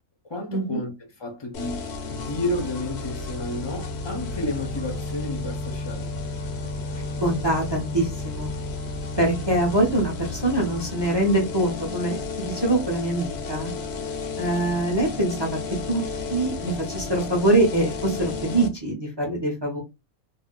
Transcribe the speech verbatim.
Quanto Mh-mh. conta il fatto di dire ovviamente insieme al no, anche le motivazioni di questa scelta? Conta tantissimo, perché a volte una persona non se ne rende conto, come ti dicevo con la mia amica, ehm, lei pensava che tutti le facessero favori e fossero felici di farle dei favo